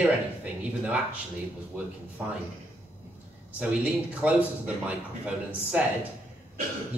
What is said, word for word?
hear anything, even though actually it was working fine. So he leaned closer to the microphone and said,